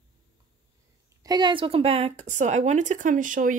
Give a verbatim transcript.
Hey guys, welcome back. So I wanted to come and show you